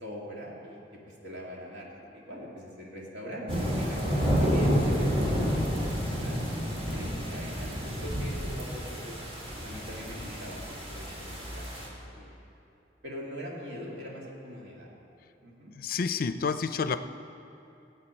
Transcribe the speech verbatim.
sobra y que pues te la van a dar igual, pues es el restaurante. Pero no era miedo, era más incomodidad. Ujú. Sí, sí, tú has dicho la